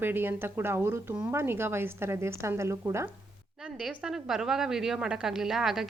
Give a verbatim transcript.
ಹೋಗಬೇಡಿ ಅಂತ ಕೂಡ ಅವರು ತುಂಬ ನಿಗಾ ವಹಿಸ್ತಾರೆ ದೇವಸ್ಥಾನದಲ್ಲೂ ಕೂಡ. ನಾನು ದೇವಸ್ಥಾನಕ್ಕೆ ಬರುವಾಗ ವಿಡಿಯೋ ಮಾಡೋಕ್ಕಾಗಲಿಲ್ಲ, ಹಾಗಾಗಿ